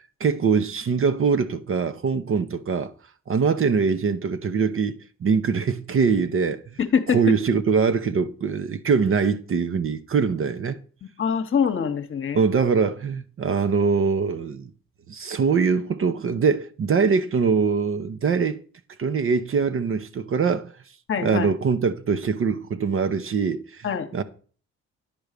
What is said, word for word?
結構シンガポールとか香港とか、あの辺りのエージェントが時々リンクで経由で、こういう仕事があるけど、興味ないっていうふうに来るんだよね。ああ、そうなんですね。うんだから、あの、そういうことかで、ダイレクトの、ダイレクトに エイチアール の人から、はいはい。あの、コンタクトしてくることもあるし、はい。あ